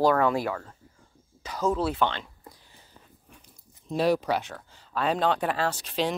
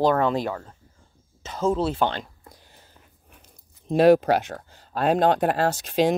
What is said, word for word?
around the yard. Totally fine. No pressure. I am not going to ask Finn